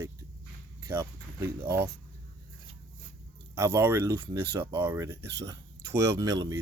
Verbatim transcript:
take the caliper completely off. I've already loosened this up already. It's a twelve millimeter.